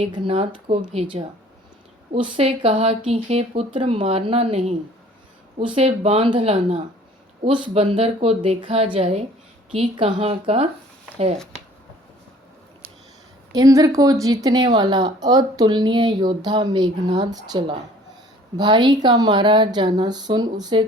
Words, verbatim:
मेघनाद को भेजा। उससे कहा कि हे पुत्र, मारना नहीं, उसे बांध लाना। उस बंदर को देखा जाए कि कहाँ का है। इंद्र को जीतने वाला अतुलनीय योद्धा मेघनाद चला। भाई का मारा जाना सुन उसे